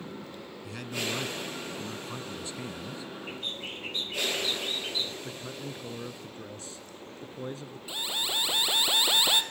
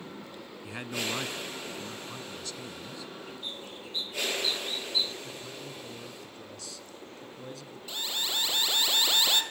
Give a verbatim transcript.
He had no rifle. Not quite in his hands. The cut and color of the dress, the poise of the